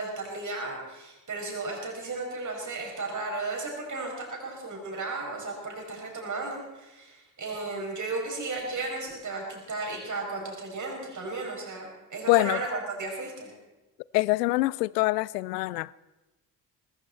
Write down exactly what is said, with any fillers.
estar ligada. Pero si vos estás diciendo que lo hace, está raro. Debe ser porque no estás acostumbrado, o sea, porque estás retomando. Eh, yo digo que si ya lleno se te va a quitar, y cada cuánto está lleno tú también, o sea, esta Bueno, semana cuántos días fuiste. esta semana fui toda la semana,